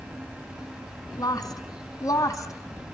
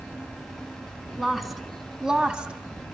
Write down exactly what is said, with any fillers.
Lost. Lost.